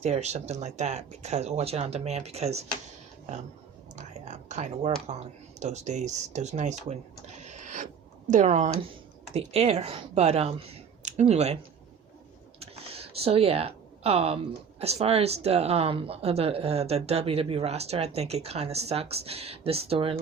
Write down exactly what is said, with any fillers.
there or something like that, because or watch it on demand, because um, I uh, kind of work on those days, those nights when they're on the air. But um, anyway, so yeah, um, as far as the um other uh, the W W E roster, I think it kind of sucks. The story